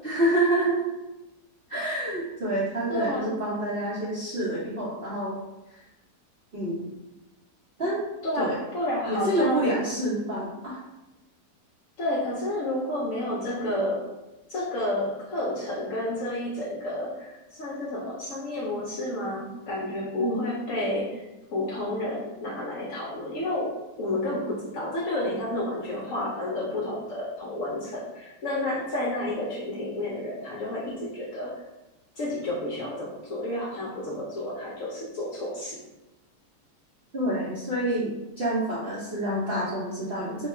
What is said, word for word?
对，他可能就是帮大家先试了以后，然后嗯，但对啊，对，不然好也是有不良像示范啊。对。可是如果没有这个这个课程跟这一整个算是什么商业模式吗？感觉不会嗯被普通人拿来讨论，因为我们根本不知道，这就有点像是完全划分了不同的同温层。那那在那一个群体里面的人，他就会一直觉得自己就必须要这么做，因为好像不这么做，他就是做错事。对，所以这样反而是让大众知道你这